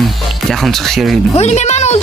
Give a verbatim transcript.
Jah on çıkışıyor. Oğlum hemen oldu.